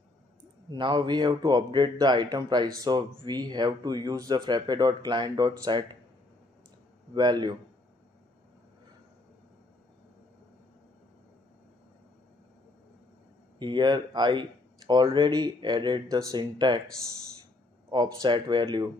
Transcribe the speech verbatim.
Now we have to update the item price, so we have to use the frappe.client.set value. Here I already added the syntax of set value.